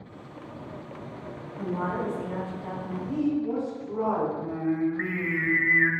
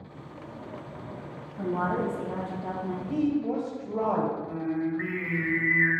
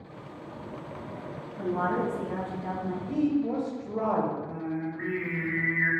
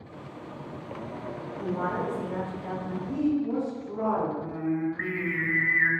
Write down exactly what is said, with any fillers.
He was tried.